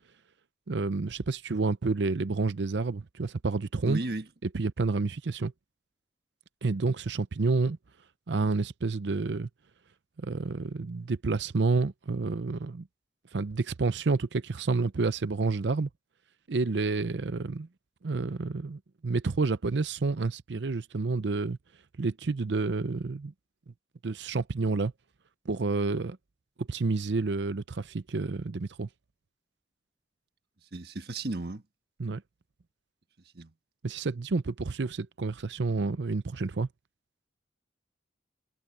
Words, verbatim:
Euh, je ne sais pas si tu vois un peu les, les branches des arbres, tu vois, ça part du tronc, oui, oui. Et puis il y a plein de ramifications. Et donc ce champignon a un espèce de euh, déplacement, euh, enfin d'expansion en tout cas, qui ressemble un peu à ces branches d'arbres. Et les euh, euh, métros japonais sont inspirés justement de l'étude de, de ce champignon-là pour euh, optimiser le, le trafic euh, des métros. C'est, c'est fascinant, hein. Ouais. C'est fascinant. Mais si ça te dit, on peut poursuivre cette conversation une prochaine fois.